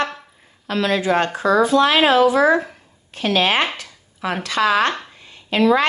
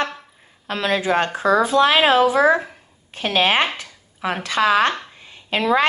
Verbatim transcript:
I'm going to draw a curved line over, connect on top, and right